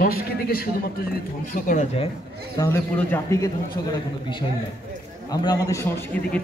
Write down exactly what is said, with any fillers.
সংস্কৃতিকে শুধুমাত্র যদি ধ্বংস করা যায় তাহলে পুরো জাতিকে ধ্বংস করার কোনো বিষয় নয়। আমরা আমাদের সংস্কৃতিকে